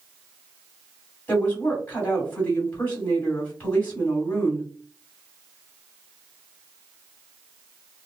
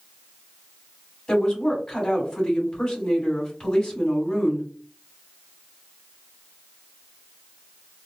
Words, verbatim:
There was work cut out for the impersonator of Policeman O'Roon.